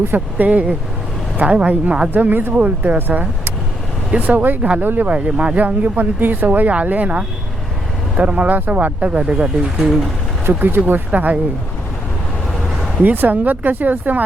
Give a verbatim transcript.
शकते काय भाई, माझं मीच बोलतोय असं. ही सवय घालवली पाहिजे माझ्या अंगी, पण ती सवय आली आहे ना तर मला असं वाटतं कधी कधी की चुकीची गोष्ट आहे. ही संगत कशी असते